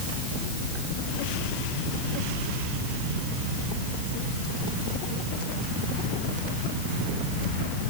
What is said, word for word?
(no speech)